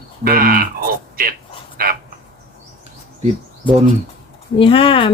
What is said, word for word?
บนหกเจ็ดครับติดบนมีห้า